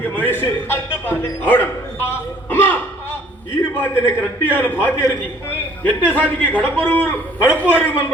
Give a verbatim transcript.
మహేష్ ಅಮ್ಮ ಈ ಬಾತಿನ ಕರಟ್ಟಿಯಾದ ಭಾಗ್ಯರಿಗೆ ಎಟ್ಟೆ ಸಾಧಿಗೆ ಗಡಪರೂರು ಗಡಪುವರು